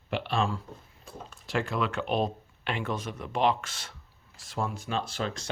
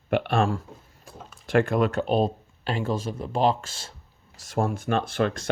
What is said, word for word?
But um, take a look at all angles of the box. This one's not so exciting.